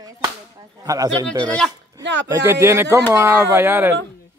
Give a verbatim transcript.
A la se interesa. No, es que tiene, ¿cómo va a fallar él?